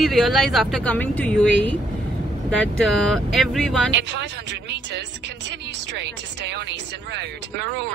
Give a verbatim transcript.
We realized after coming to U A E that uh, everyone in five hundred meters continue straight to stay on Eastern Road. Marora